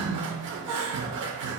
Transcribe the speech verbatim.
(no speech)